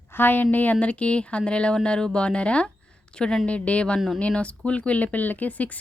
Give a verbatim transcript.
Hi అండి అందరికీ. అందరూ ఎలా ఉన్నారు? బాగున్నారా? చూడండి డే వన్ నేను స్కూల్కి వెళ్ళే పిల్లలకి సిక్స్